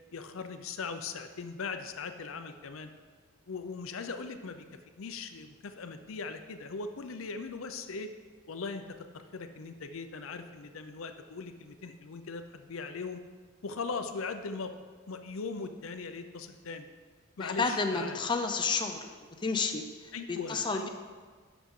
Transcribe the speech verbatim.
بيأخّرني بالساعة والساعتين بعد ساعات العمل كمان، و ومش عايز أقول لِك ما بيكافئنيش مكافأة مادية على كده، هو كل اللي يعمله بس إيه، والله أنت كتّر خيرك إن أنت جيت، أنا عارف إن ده من وقتك، ويقول لي كلمتين حلوين كده أضحك بيها عليهم وخلاص ويعدّي الموقف، م يوم والتاني ألاقيه اتصل تاني، يعني بعد معلش أمّا بتخلّص الشغل وتمشي أيوه، بيتصل بيك؟ أيوه.